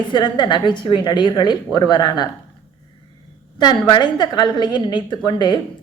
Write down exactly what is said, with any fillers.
சிறந்த நகைச்சுவை நடிகர்களில் ஒருவரானார். தன் வளைந்த கால்களையே நினைத்து கொண்டு